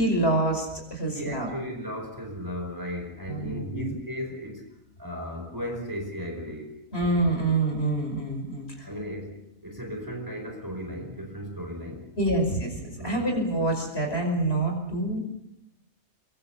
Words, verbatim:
He lost his He love. actually lost his love, right? And in his case, it's uh, Gwen Stacy, I believe. Mm, mm, mm, mm, mm. I mean, it's it's a different kind of storyline, different storyline. Yes, yes, yes. I haven't watched that. I'm not too